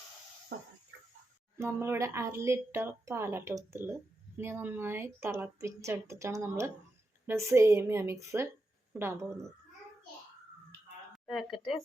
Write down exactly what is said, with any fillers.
നമ്മളിവിടെ അര ലിറ്റർ പാലാട്ടെടുത്തുള്ളൂ. ഇനി നന്നായി തിളപ്പിച്ചെടുത്തിട്ടാണ് നമ്മൾ സേമിയ മിക്സ് ഇടാൻ പോകുന്നത്. പാക്കറ്റ്